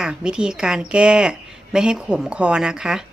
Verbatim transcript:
วิธีการแก้ไม่ให้ขมคอนะคะ